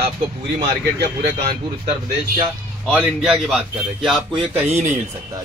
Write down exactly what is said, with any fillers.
आपको पूरी मार्केट क्या, पूरे कानपुर उत्तर प्रदेश क्या, ऑल इंडिया की बात कर रहे हैं कि आपको ये कहीं नहीं मिल सकता।